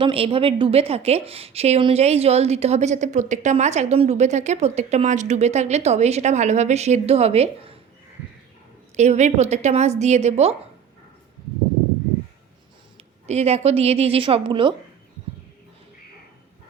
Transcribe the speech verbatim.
একদম এইভাবে ডুবে থাকে সেই অনুযায়ী জল দিতে হবে, যাতে প্রত্যেকটা মাছ একদম ডুবে থাকে। প্রত্যেকটা মাছ ডুবে থাকলে তবেই সেটা ভালোভাবে সেদ্ধ হবে। এইভাবেই প্রত্যেকটা মাছ দিয়ে দেব। এই যে দেখো দিয়ে দিয়েছি সবগুলো।